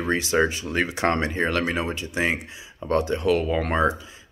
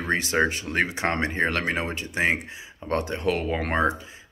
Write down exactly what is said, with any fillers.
research. Leave a comment here. Let me know what you think about the whole Walmart